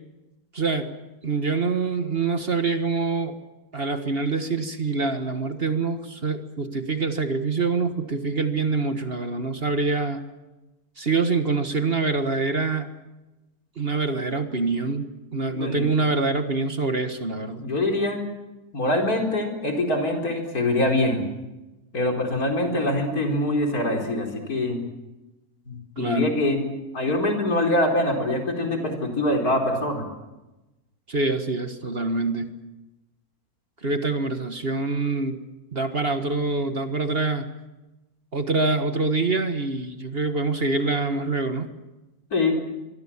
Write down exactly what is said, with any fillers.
O sea, yo no, no sabría cómo a la final decir si la, la muerte de uno se- justifica, el sacrificio de uno justifica el bien de muchos, la verdad. No sabría, sigo sin conocer una verdadera, una verdadera opinión. Una- no tengo una verdadera opinión sobre eso, la verdad. Yo diría, moralmente, éticamente, se vería bien, pero personalmente la gente es muy desagradecida, así que diría Claro. que mayormente no valdría la pena, pero ya es cuestión de perspectiva de cada persona. Sí, así es, totalmente. Creo que esta conversación da para otro, da para otra, otra, otro día y yo creo que podemos seguirla más luego, ¿no? Sí.